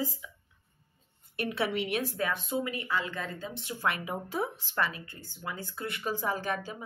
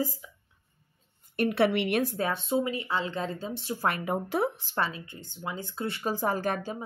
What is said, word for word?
this inconvenience, there are so many algorithms to find out the spanning trees. One is Kruskal algorithm.